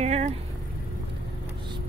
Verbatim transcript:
here.